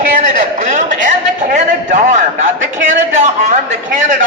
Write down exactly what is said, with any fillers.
Canada boom and the Canada arm, not the Canada arm, the Canada